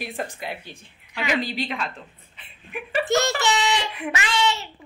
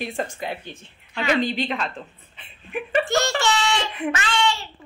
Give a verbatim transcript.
Subscribe कीजिए, हाँ। अगर नहीं भी कहा तो ठीक है, बाय।